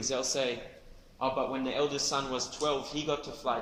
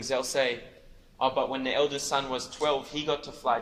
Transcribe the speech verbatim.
They'll say, oh, but when the eldest son was twelve, he got to fly